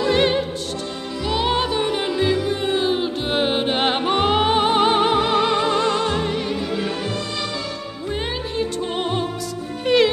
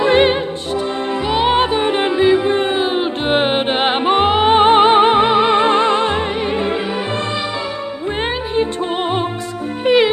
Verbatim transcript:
Bewitched, bothered and bewildered am I. When he talks, he